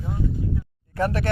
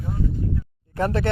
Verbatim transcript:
এখান থেকে